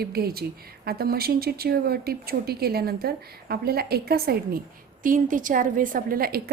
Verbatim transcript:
टीप घ्यायची। आता मशीनची टीप छोटी केल्यानंतर आपल्याला एका साईडनी तीन ते चार वेस आपल्याला एका